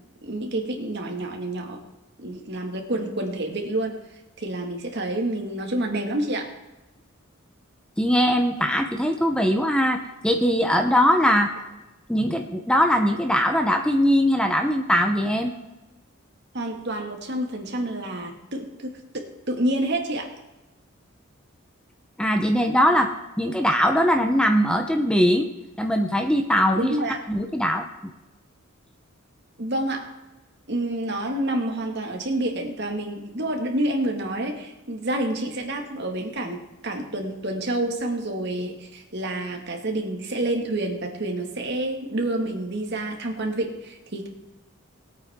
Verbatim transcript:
những cái vịnh nhỏ nhỏ nhỏ nhỏ làm cái quần quần thể vịnh luôn, thì là mình sẽ thấy mình nói chung là đẹp lắm chị ạ. Chị nghe em tả chị thấy thú vị quá ha. Vậy thì ở đó là những cái đó là những cái đảo là đảo thiên nhiên hay là đảo nhân tạo vậy em? Hoàn toàn một trăm phần trăm là tự, tự tự tự nhiên hết chị ạ. À vậy này đó là những cái đảo đó là nó nằm ở trên biển, là mình phải đi tàu đi ra những cái đảo. Vâng ạ. Nó nằm hoàn toàn ở trên biển, và mình như em vừa nói đấy, gia đình chị sẽ đáp ở bến cảng cảng Tuần Tuần Châu, xong rồi là cả gia đình sẽ lên thuyền và thuyền nó sẽ đưa mình đi ra tham quan vịnh. Thì